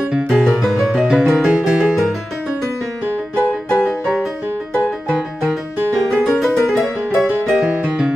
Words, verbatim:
(no speech)